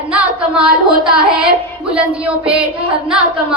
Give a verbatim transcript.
ना कमाल होता है, बुलंदियों पे ठहरना कमाल